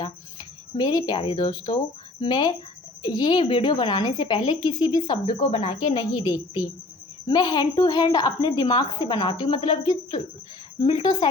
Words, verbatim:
मेरे प्यारे दोस्तों, मैं ये वीडियो बनाने से पहले किसी भी शब्द को बना के नहीं देखती। मैं हैंड टू हैंड अपने दिमाग से बनाती हूँ, मतलब कि मिनटों